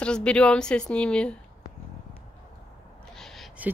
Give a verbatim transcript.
разберемся с ними.